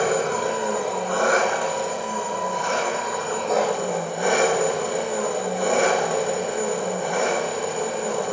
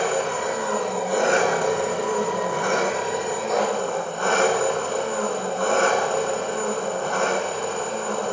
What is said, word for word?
(no speech)